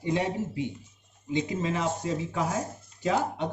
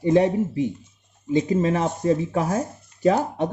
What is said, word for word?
Eleven B. लेकिन मैंने आपसे अभी कहा है क्या, अगर